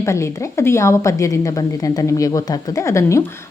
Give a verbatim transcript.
ಪಲ್ಯ ಇದ್ದರೆ ಅದು ಯಾವ ಪದ್ಯದಿಂದ ಬಂದಿದೆ ಅಂತ ನಿಮಗೆ ಗೊತ್ತಾಗ್ತದೆ. ಅದನ್ನು ನೀವು